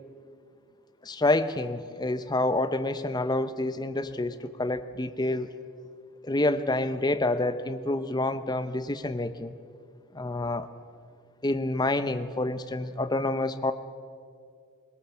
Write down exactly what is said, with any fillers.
Striking is how automation allows these industries to collect detailed real time data that improves long term decision making. Uh, in mining, for instance, autonomous